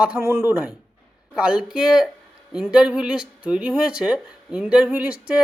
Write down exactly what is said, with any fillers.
মাথা মুন্ডু নাই। কালকে ইন্টারভিউ লিস্ট তৈরি হয়েছে, ইন্টারভিউ লিস্টে